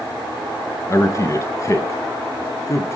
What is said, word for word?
I repeated, cake. Good